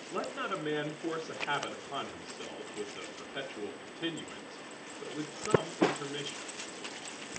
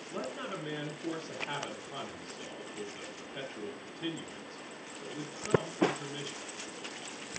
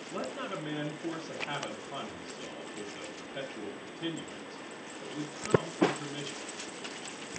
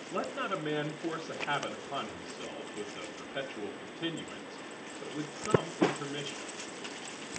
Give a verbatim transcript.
Let not a man force a habit upon himself with a perpetual continuance, but with some intermission.